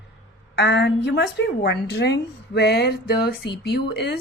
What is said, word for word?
And you must be wondering where the C P U is.